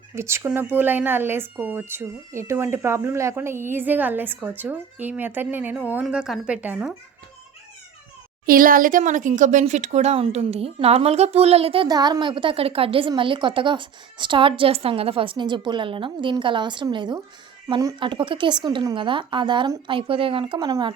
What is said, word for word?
విచ్చుకున్న పూలైనా అల్లేసుకోవచ్చు, ఎటువంటి ప్రాబ్లం లేకుండా ఈజీగా అల్లేసుకోవచ్చు. ఈ మెథడ్ని నేను ఓన్గా కనిపెట్టాను. ఇలా అల్లితే మనకి ఇంకో బెనిఫిట్ కూడా ఉంటుంది. నార్మల్గా పూలు అల్లితే దారం అయిపోతే అక్కడికి కట్ చేసి మళ్ళీ కొత్తగా స్టార్ట్ చేస్తాం కదా ఫస్ట్ నుంచి పూలు అల్లడం. దీనికి అలా అవసరం లేదు. మనం అటుపక్కకి వేసుకుంటున్నాం కదా, ఆ దారం అయిపోతే కనుక మనం